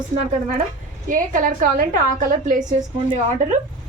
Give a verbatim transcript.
చూస్తున్నారు కదా మేడం, ఏ కలర్ కావాలంటే ఆ కలర్ ప్లేస్ చేసుకోండి ఆర్డర్.